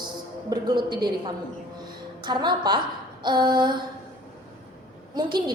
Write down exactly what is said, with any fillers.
bergelut di diri kamu. Karena apa? Uh, mungkin